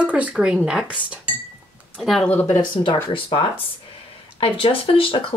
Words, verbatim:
Ochre's green next, and add a little bit of some darker spots. I've just finished a